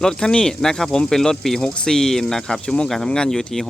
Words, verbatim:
รถคันนี้นะครับผมเป็นรถปีหกสี่นะครับชั่วโมงการทำงานอยู่ที่